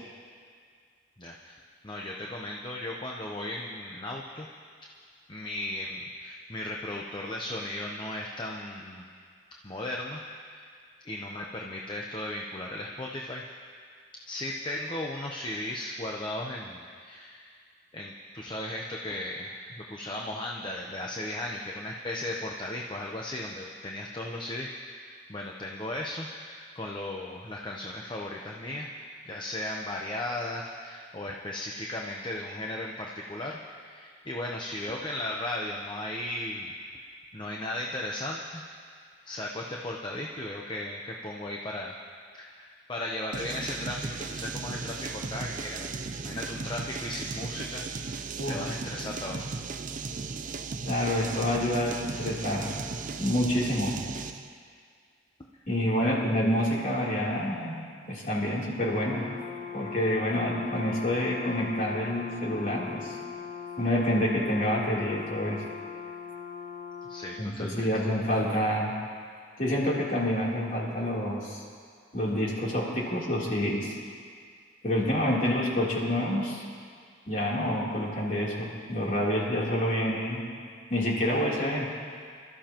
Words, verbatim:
Ya. No, yo te comento, yo cuando voy en auto, mi, mi reproductor de sonido no es tan moderno y no me permite esto de vincular el Spotify. Sí tengo unos C Ds guardados en, en tú sabes esto que lo que usábamos antes, de hace diez años, que era una especie de portadiscos, algo así, donde tenías todos los C Ds. Bueno, tengo eso con lo- las canciones favoritas mías, ya sean variadas o específicamente de un género en particular. Y bueno, si veo que en la radio no hay, no hay nada interesante, saco este portadisco y veo que, que pongo ahí para, para llevar bien ese tráfico. No sé cómo es el tráfico acá, que imagínate un tráfico y sin música, te vas a Uf, estresar todo. claro, eso va a ayudar a estresar muchísimo. Y bueno, tener música variada es también súper bueno, porque bueno, con esto de conectar el celular, pues uno depende de que tenga batería y todo eso. Sí, Entonces sí totalmente. hacen falta, sí siento que también hacen falta los, los discos ópticos, los C Ds, pero últimamente en los coches nuevos ya no colocan de eso, los radios ya solo vienen, ni siquiera U S B.